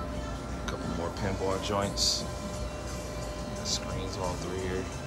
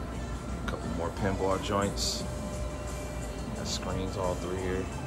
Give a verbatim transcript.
A couple more pinball joints. Got screens all through here.